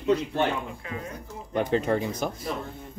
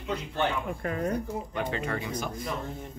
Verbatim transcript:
Play. Okay. Blackbeard targeting himself.